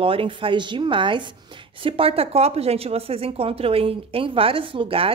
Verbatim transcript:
Lauren faz demais. Esse porta-copo, gente, vocês encontram em, em vários lugares.